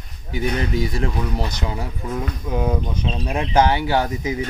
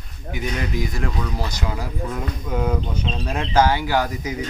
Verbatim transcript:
ഇതിൽ diesel full മോശമാണ്, ഫുള്ളും മോശമാണ്. അന്നേരം ടാങ്ക് ആദ്യത്തെ ഇതിൽ